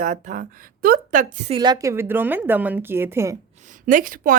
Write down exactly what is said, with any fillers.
था तो तक्षशिला के विद्रोह में दमन किए थे। Next point